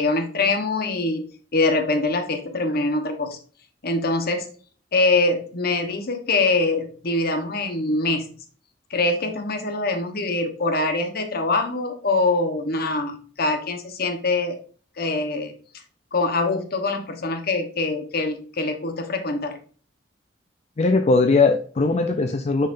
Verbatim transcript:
a un extremo y, y de repente la fiesta termina en otra cosa. Entonces, eh, me dices que dividamos en meses. ¿Crees que estas mesas las debemos dividir por áreas de trabajo o nada, cada quien se siente eh, con- a gusto con las personas que, que, que, que les gusta frecuentar? Mira que podría, por un momento pensé hacerlo